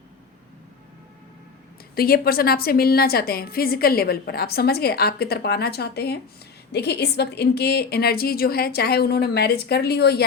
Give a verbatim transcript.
तो ये पर्सन आपसे मिलना चाहते हैं फिजिकल लेवल पर, आप समझ गए, आपके तरफ आना चाहते हैं। देखिए इस वक्त इनके एनर्जी जो है, चाहे उन्होंने मैरिज कर ली हो या